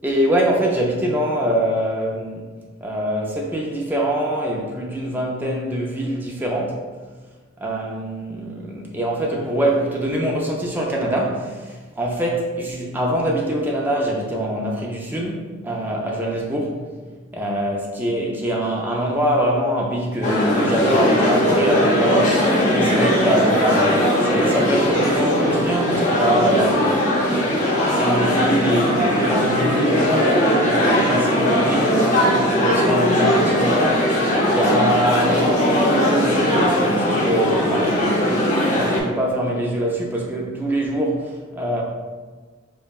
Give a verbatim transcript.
Et ouais, en fait, j'habitais dans euh, euh, sept pays différents et plus d'une vingtaine de villes différentes. Euh, et en fait, pour, ouais, pour te donner mon ressenti sur le Canada, en fait, je- avant d'habiter au Canada, j'habitais en Afrique du Sud, euh, à Johannesburg, euh, ce qui est, qui est un, un endroit vraiment, un pays que, que j'adore. J'ai adoré là-bas. Et c'est vrai qu'il y a- c'est- ça peut être vraiment au quotidien, parce que là, il y a- c'est une ville, des- des villes assez magnifiques, qui sont des gens qui sont là. Il y a des gens qui ne pas fermer les yeux là-dessus parce que tous les jours, euh,